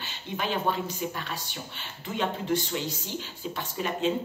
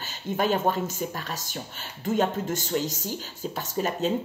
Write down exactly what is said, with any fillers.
il va y avoir une séparation. D'où il n'y a plus de souhait ici, c'est parce que la, il y a une